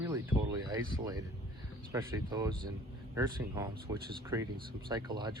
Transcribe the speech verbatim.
really totally isolated, especially those in nursing homes, which is creating some psychological